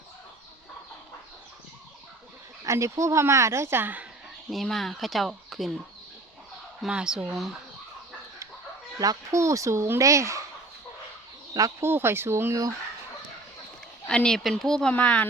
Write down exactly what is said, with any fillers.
อันนี้ผู้พม่าเด้อจ้ะนี่มาเขาเจ้าขึ้นมาสูงลักผู้สูงเด้ลักผู้ข่อยสูงอยู่อันนี้เป็นผู้พม่า